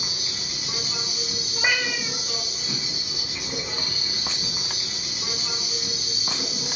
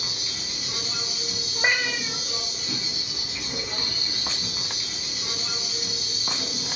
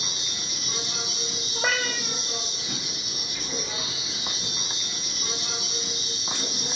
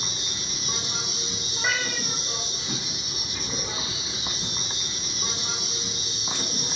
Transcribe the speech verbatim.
(no speech)